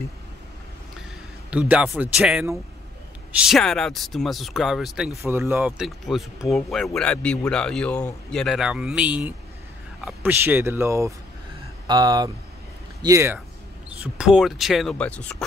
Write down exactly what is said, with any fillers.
Do that for the channel. Shout outs to my subscribers. Thank you for the love. Thank you for the support. Where would I be without you? Yeah, that I mean. I appreciate the love. Um, yeah. Support the channel by subscribing.